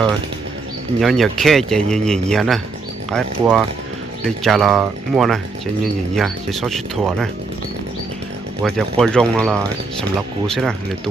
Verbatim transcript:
nhỏ nhỏ khe chạy nhẹ nhẹ nhẹ nè cái qua đi trả là mua nè chạy nhẹ nhẹ nhẹ chạy số chút thua nè và chạy qua rong nó là sầm lọc cũ thế nè để